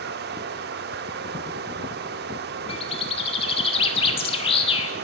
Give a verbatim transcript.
(no speech)